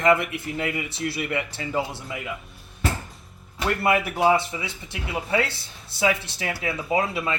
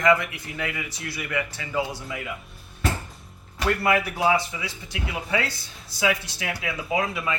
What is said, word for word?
have it. If you need it, it's usually about ten dollars a metre. We've made the glass for this particular piece, safety stamp down the bottom to make